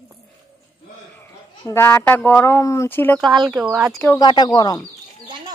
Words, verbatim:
গাটা গরম ছিল কালকেও, আজকেও গাটা গরম।